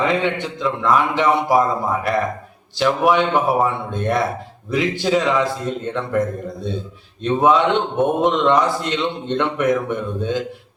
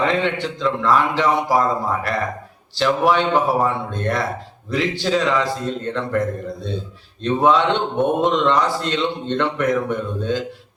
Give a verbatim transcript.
பரணி நட்சத்திரம் நான்காம் பாதமாக செவ்வாய் பகவானுடைய விருச்சிக ராசியில் இடம்பெயர்கிறது. இவ்வாறு ஒவ்வொரு ராசியிலும் இடம்பெயரும் பொழுது